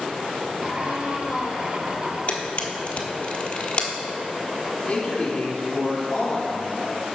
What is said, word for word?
Intermediate for calling.